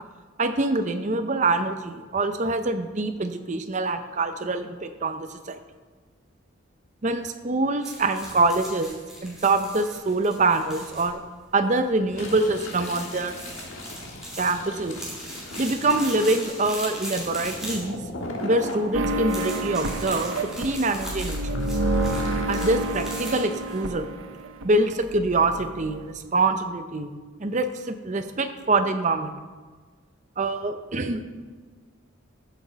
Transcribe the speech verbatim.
I think renewable energy also has a deep educational and cultural impact on the society. When schools and colleges adopt the solar panels or other renewable system on their campuses, they become living uh, laboratories where students can directly observe the clean energy in action. And this practical exposure builds a curiosity, responsibility, and res- respect for the environment. Uh,